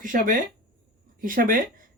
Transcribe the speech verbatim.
হিসাবে হিসাবে